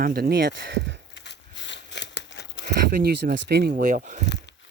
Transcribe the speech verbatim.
underneath. I've been using my spinning wheel